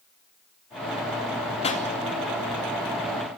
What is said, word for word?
(no speech)